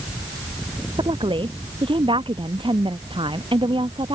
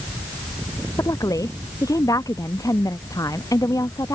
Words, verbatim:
But luckily, we came back again in ten minutes' time, and then we all set